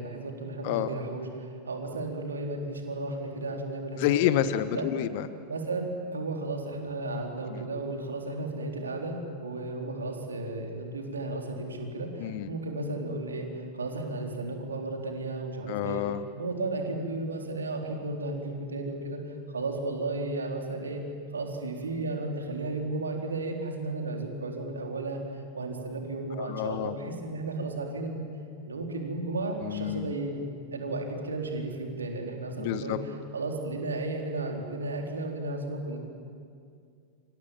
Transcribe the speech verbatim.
كنت من أحد آه. الجيران أو مثلًا كل ما يقول ما تجيش مرّة واحدة كده عشان نعمل زي إيه الفطار مثلًا، بتقولوا إيه بقى؟ مثلًا هو خلاص إحنا قعدنا إمم. وكده وخلاص إحنا في نهاية القعدة وهو خلاص الضيوف ده خلاص هتمشي وكده، إمم. ممكن مثلًا نقول له إيه، خلاص إحنا هنستناكم بقى مرّة تانية ومش عارف إيه، آه. هو طبعًا أكيد بيقول مثلًا إيه، أو إحنا برضه هنيجي لكم تاني وكده، خلاص والله يعني مثلًا إيه، خلاص في في يعني قُلنا خلّيها يوم جمعة كده إيه، بحيث إن إحنا نعزمكم عزومة من أولها وهنستناكم يوم الجمعة إن شاء الله، آه. بحيث إن إحنا خلاص عارفين إن إن ممكن يوم الجمعة الشخص ده إمم. ييجي، لإن هو أكيد كده مش هييجي في يوم تاني، لإن إحنا مثلًا بنقول بالضبط. خلاص لينا إيه، لينا لينا أكلة ولينا عزومة كل